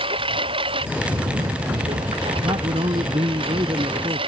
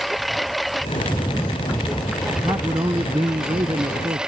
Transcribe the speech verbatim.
That would only be eight in the foot.